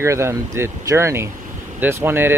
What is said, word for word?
Bigger than the Journey. This one it